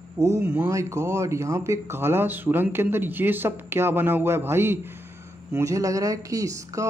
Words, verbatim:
Oh my God, यहाँ पे काला सुरंग के अंदर ये सब क्या बना हुआ है भाई। मुझे लग रहा है कि इसका